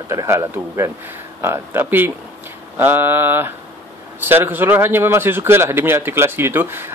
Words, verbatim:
tak ada hal lah tu kan. Ha, tapi uh, secara keseluruhannya memang saya suka lah dia punya artikulasi dia tu.